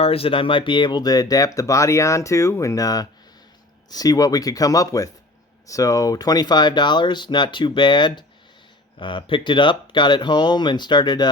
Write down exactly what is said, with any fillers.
that I might be able to adapt the body onto and uh, see what we could come up with. So twenty-five dollars, not too bad. Uh, picked it up, got it home, and started uh,